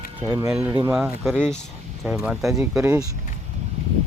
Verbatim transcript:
જય મેલડીમાં કરીશ, જય માતાજી કરીશ.